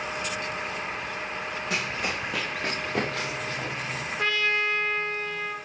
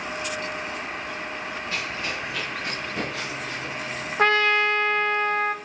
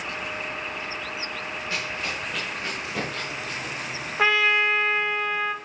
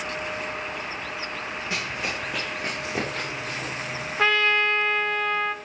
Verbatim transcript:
(no speech)